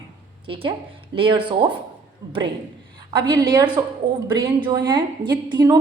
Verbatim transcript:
ठीक है, layers of brain. अब ये लेयर्स ऑफ ब्रेन जो हैं ये तीनों